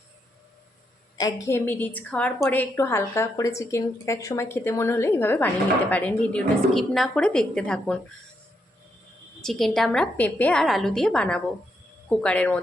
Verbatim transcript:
একঘেয়েমি রিচ খাওয়ার পরে একটু হালকা করে চিকেন এক সময় খেতে মনে হলে এইভাবে বানিয়ে নিতে পারেন। ভিডিওটা স্কিপ না করে দেখতে থাকুন। চিকেনটা আমরা পেঁপে আর আলু দিয়ে বানাবো কুকারের মধ্যে।